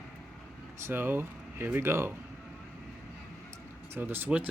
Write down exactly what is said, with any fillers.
So here we go. So the switch